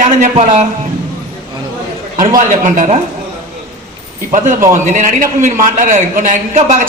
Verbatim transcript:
ధ్యానం చెప్పాలా, అనుభవాలు చెప్పమంటారా? ఈ పద్ధతి బాగుంది. నేను అడిగినప్పుడు మీరు మాట్లాడారు, ఇంకా బాగా